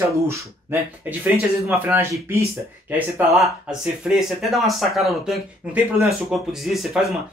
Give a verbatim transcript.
luxo, né? É diferente às vezes de uma frenagem de pista, que aí você tá lá, às vezes você freia, você até dá uma sacada no tanque, não tem problema se o corpo desiste, você faz uma,